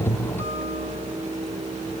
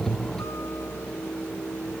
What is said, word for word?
(no speech)